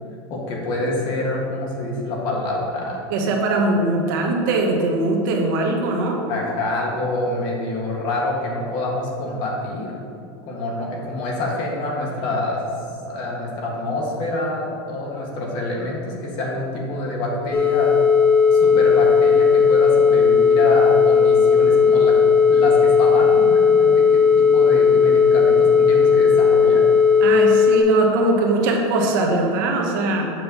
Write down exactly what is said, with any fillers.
o que puede ser, ¿cómo se dice la palabra? Que sea para mu- mutante, que te mute o algo, ¿no? Ajá, algo medio raro que no podamos combatir, como, no, como es ajeno a nuestras, a nuestra atmósfera, todos nuestros elementos, que sea algún tipo de bacteria, superbacteria que pueda sobrevivir a condiciones como la- las que está Barbie. Imagínate qué tipo de medicamentos tendríamos que desarrollar. Ay, sí, no, es como que muchas cosas, ¿verdad? O sea.